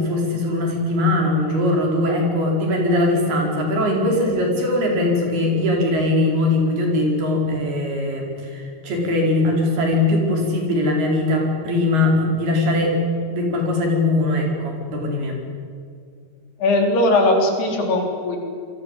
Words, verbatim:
fosse solo una settimana, un giorno, due, ecco, dipende dalla distanza, però in questa situazione penso che io agirei nei modi in cui ti ho detto, eh, cercherei di aggiustare il più possibile la mia vita prima di lasciare del qualcosa di buono, ecco, dopo di me. E allora l'auspicio con cui